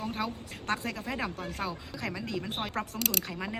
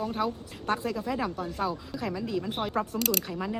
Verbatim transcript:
รองเท้าตักใส่กาแฟดำตอนเช้าไขมันดีมันซอยปรับสมดุลไขมันใน